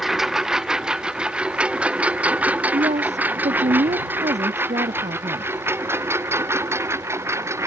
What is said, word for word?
Yes, but your mere presence gratified him.